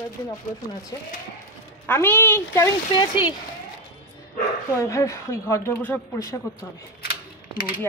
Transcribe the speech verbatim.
কয়েকদিন অপারেশন আছে। আমি চাবি পেয়েছি, তো এবার ওই ঘর ঢোক সব পরিষ্কার করতে হবে। বৌদি